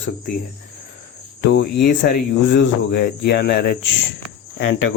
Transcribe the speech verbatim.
सकती है। तो ये सारे यूजेस हो गए G N R H antagonist